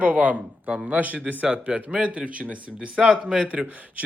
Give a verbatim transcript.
вам там на шістдесят п'ять метрів, чи на сімдесят метрів, чи